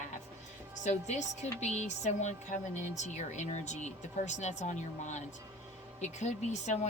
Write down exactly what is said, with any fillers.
have. So this could be someone coming into your energy, the person that's on your mind. It could be someone